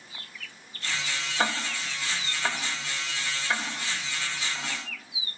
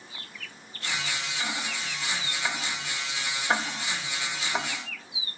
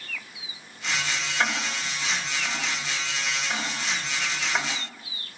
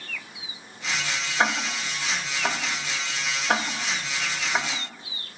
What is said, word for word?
(no speech)